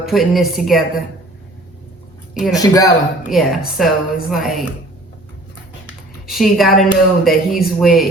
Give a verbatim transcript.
putting this together. You know, she gotta. Yeah, so it's like she gotta know that he's with